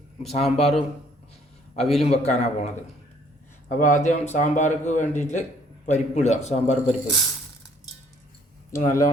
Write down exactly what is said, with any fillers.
സാമ്പാറും അവിയലും വെക്കാനാണ് പോണത്. അപ്പോൾ ആദ്യം സാമ്പാർക്ക് വേണ്ടിയിട്ട് പരിപ്പിടുക. സാമ്പാർ പരിപ്പ് ഇത് നല്ല